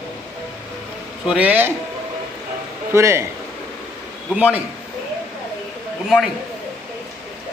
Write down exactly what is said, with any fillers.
Surya Surya good morning good morning